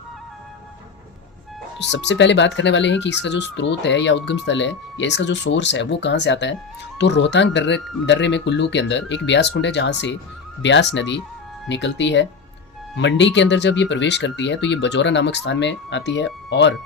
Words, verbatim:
तो सबसे पहले बात करने वाले हैं कि इसका जो स्रोत है या उद्गम स्थल है या इसका जो सोर्स है वो कहाँ से आता है। तो रोहतांग दर्रे दर्रे में कुल्लू के अंदर एक ब्यास कुंड है जहाँ से ब्यास नदी निकलती है। मंडी के अंदर जब ये प्रवेश करती है तो ये बजौरा नामक स्थान में आती है और